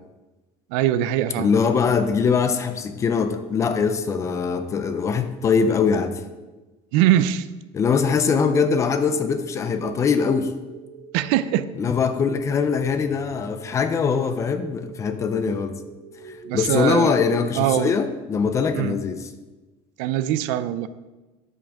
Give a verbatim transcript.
ايوه دي حقيقه اللي فعلا. هو بقى تجيلي بقى اسحب سكينه وت... لا يا اسطى، ده ده واحد طيب قوي عادي. اللي هو مثلا حاسس ان هو بجد لو قعدنا ثبته في شقه هيبقى طيب قوي. لا بقى كل كلام الاغاني ده في حاجه وهو فاهم في حته تانيه خالص. بس بس والله هو اه يعني هو آه، كشخصيه لما طلع كان مم. لذيذ. كان لذيذ فعلا والله.